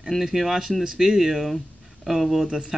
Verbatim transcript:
And if you're watching this video, oh, well, the